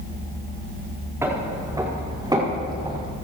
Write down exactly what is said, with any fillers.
(no speech)